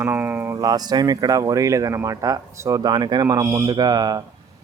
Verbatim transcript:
మనం last time ఇక్కడ వరి లేదన్నమాట. సో దానికైనా మనం ముందుగా